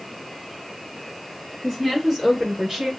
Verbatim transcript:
His hand was open for cheer.